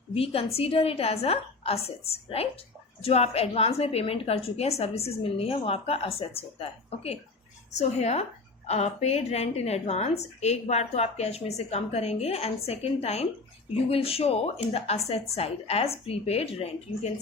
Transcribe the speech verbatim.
we consider it as a assets, right? जो आप advance में पेमेंट कर चुके हैं, सर्विसेज मिलनी है, वो आपका असेट्स होता है. Okay, so here paid rent in advance, एक बार तो आप कैश में से कम करेंगे and second time you will show in the asset side as prepaid rent. You can